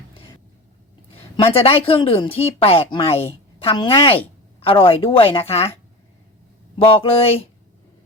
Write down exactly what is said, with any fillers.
มันจะได้เครื่องดื่มที่แปลกใหม่ทำง่ายอร่อยด้วยนะคะบอกเลย